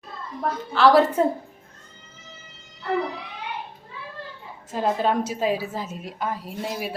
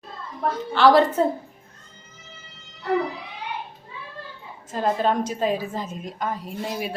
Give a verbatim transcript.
आवर चल. चला तर आमची तयारी झालेली आहे. नैवेद्य